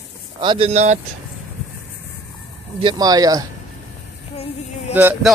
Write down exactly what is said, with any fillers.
I did not get my uh, the no.